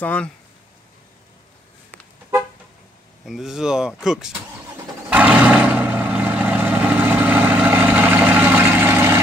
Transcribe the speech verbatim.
on, and this is uh, Cook's.